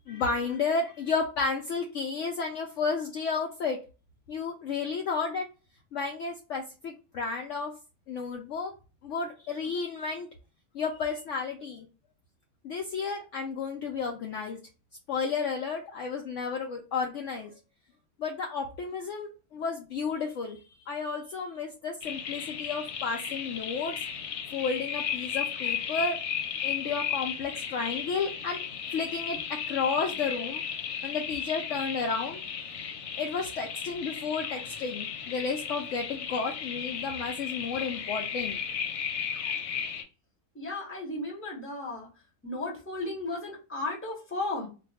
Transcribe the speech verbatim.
Binder, your pencil case, and your first day outfit. You really thought that buying a specific brand of notebook would reinvent your personality. This year, I'm going to be organized. Spoiler alert, I was never organized. But the optimism was beautiful. I also miss the simplicity of passing notes, folding a piece of paper into a complex triangle, and flicking it across the room when the teacher turned around. It was texting before texting. The risk of getting caught made the message more important. Yeah, I remember the note folding was an art of form.